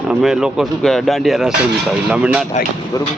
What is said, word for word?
અમે લોકો શું કે દાંડિયા રાસ રમતા હોય એટલે અમે ના થાકી બરોબર.